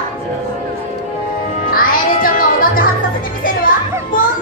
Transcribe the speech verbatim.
会えるチョコお爆発させてみせるわ。